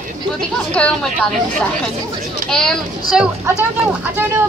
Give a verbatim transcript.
We'll be going with that in a second. Um, so I don't know. I don't know